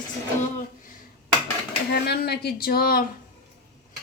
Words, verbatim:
তো হ্যানার নাকি জ্বর।